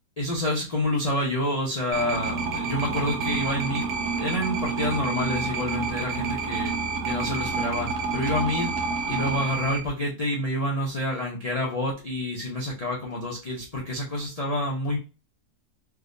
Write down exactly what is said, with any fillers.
Eso, ¿sabes cómo lo usaba yo? O sea, yo me acuerdo que iba en mid, eran partidas normales igualmente, era gente que, que no se lo esperaba. Pero iba a mid y luego agarraba el paquete y me iba, no sé, a gankear a bot y sí me sacaba como dos kills porque esa cosa estaba muy